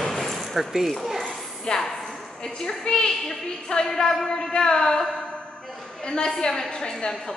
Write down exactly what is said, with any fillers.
Her feet. Yes. It's your feet. Your feet tell your dog where to go. Unless you haven't trained them to